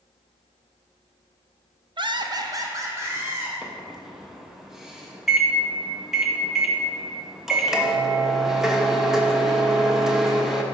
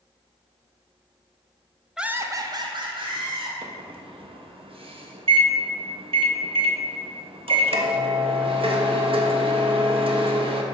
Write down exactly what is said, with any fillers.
(no speech)